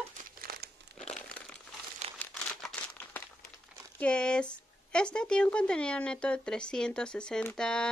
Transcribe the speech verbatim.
que es, este tiene un contenido neto de trescientos sesenta